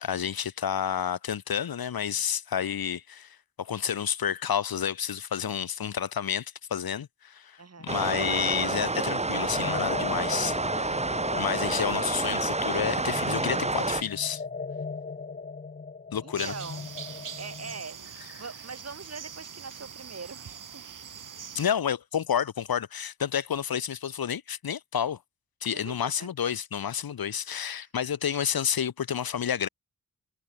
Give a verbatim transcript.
a gente tá tentando, né? Mas aí aconteceram uns percalços, aí eu preciso fazer um, um tratamento, tô fazendo. Aham. Mas é, é tranquilo, assim, não é nada demais. Mas a gente, é o nosso sonho no futuro é ter filhos. Eu queria ter quatro filhos. Loucura, né? Então, é, é. Va- Mas vamos ver depois que nasceu o primeiro. Não, eu concordo, concordo. Tanto é que quando eu falei isso, minha esposa falou, nem, nem a pau. Se- No máximo dois, no máximo dois. Mas eu tenho esse anseio por ter uma família grande.